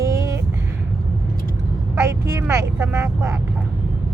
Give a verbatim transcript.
ไปที่ใหม่ซะมากกว่าค่ะ